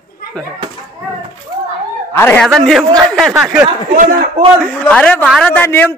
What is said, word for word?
अरे ह्याचा नेम काय लागत? अरे भारत हा नेम